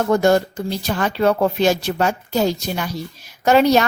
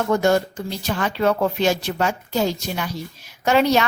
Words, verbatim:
अगोदर तुम्ही चहा किंवा कॉफी अजिबात घ्यायची नाही, कारण या